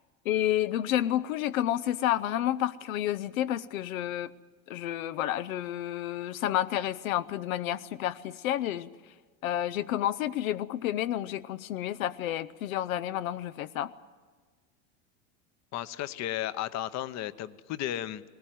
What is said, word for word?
Et donc j'aime beaucoup, j'ai commencé ça vraiment par curiosité parce que je je voilà, je ça m'intéressait un peu de manière superficielle et j heu, j'ai commencé puis j'ai beaucoup aimé donc j'ai continué. Ça fait plusieurs années maintenant que je fais ça. Bon, en tout cas, parce que à t'entendre, tu as beaucoup de